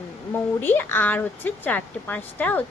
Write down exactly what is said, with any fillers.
মৌরি আর হচ্ছে চারটে পাঁচটা